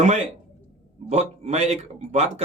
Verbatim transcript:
समय बहुत मैं एक बात